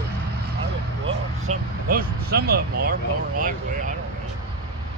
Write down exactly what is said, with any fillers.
Well, some most, some of them are more likely. I don't know.